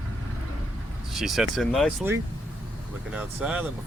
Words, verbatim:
She sets in nicely, looking outside. Let my